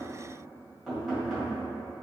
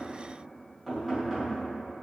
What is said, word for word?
(no speech)